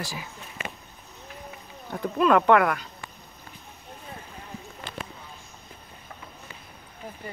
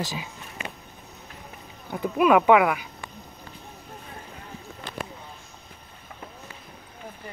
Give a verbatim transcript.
Näitä punaparta.